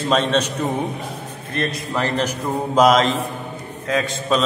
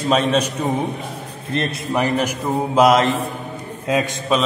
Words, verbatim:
minus two three x minus two by x plus